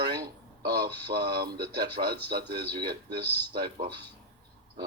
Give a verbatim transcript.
of um, the tetrads, that is, you get this type of